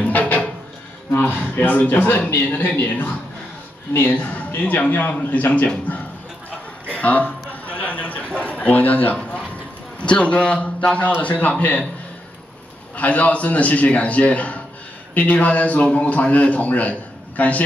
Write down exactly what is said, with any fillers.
啊，给他们讲，不是很黏的那个黏哦，黏。给你讲一下，很想讲。啊？很想讲。我很想讲。这首歌大家看到的宣传片，还是要真的谢谢感谢印地派在所有工作团队的同仁，感谢。